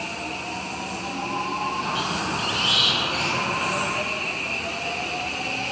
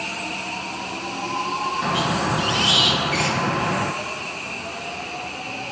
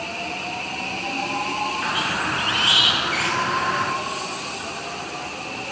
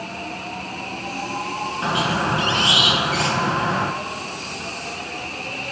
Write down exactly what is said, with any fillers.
(no speech)